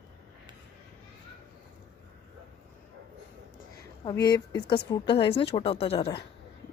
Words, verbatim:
अब ये इसका फ्रूट का साइज़ ना छोटा होता जा रहा है।